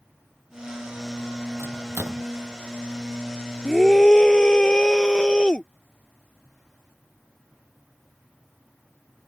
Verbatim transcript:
(no speech)